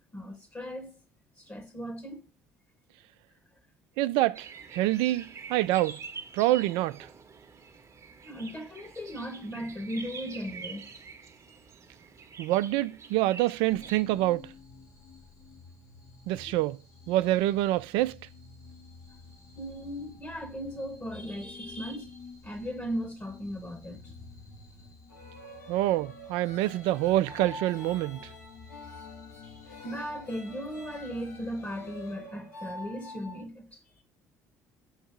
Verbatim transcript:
Uh, stress, stress watching. Is that healthy? I doubt. Probably not. Uh, definitely not, but we do it anyway. What did your other friends think about this show? Was everyone obsessed? Mm, yeah, I think so. For like six months, everyone was talking about it. Oh, I missed the whole cultural moment. But uh, you were late to the party, but at the least you made it.